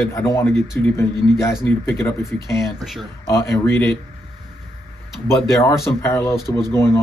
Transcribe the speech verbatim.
I don't want to get too deep in. You guys need to pick it up if you can. For sure. Uh, and read it. But there are some parallels to what's going on